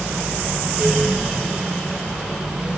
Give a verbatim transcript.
(no speech)